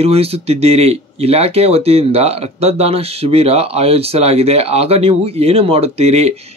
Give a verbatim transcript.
ನಿರ್ವಹಿಸುತ್ತಿದ್ದೀರಿ, ಇಲಾಖೆ ವತಿಯಿಂದ ರಕ್ತದಾನ ಶಿಬಿರ ಆಯೋಜಿಸಲಾಗಿದೆ, ಆಗ ನೀವು ಏನು ಮಾಡುತ್ತೀರಿ